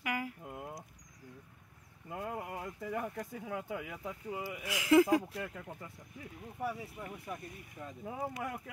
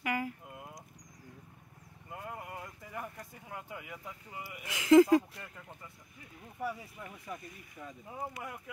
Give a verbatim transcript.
É. Ah, não, eu tenho que esses matos aí, tá, sabe o que, que acontece aqui? Eu vou fazer esse mais roçar aqui de enxada. Não, mas eu quero.